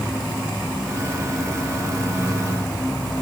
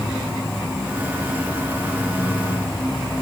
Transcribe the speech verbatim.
(no speech)